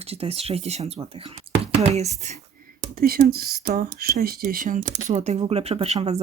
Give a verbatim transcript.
Gdzie to jest sześćdziesiąt złotych. To jest tysiąc sto sześćdziesiąt złotych. W ogóle przepraszam Was za